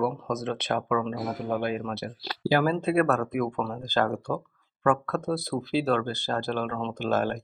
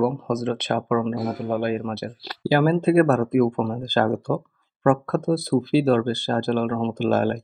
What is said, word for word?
এবং হযরত শাহপরান রহমাতুল্লাহ আলাইহির মাজার। ইয়েমেন থেকে ভারতীয় উপমহাদেশে আগত প্রখ্যাত সুফি দরবেশ শাহজালাল রহমতুল্লাহ আলাইহি